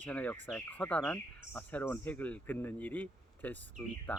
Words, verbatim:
천의 역사에 커다란 새로운 획을 긋는 일이 될 수도 있다.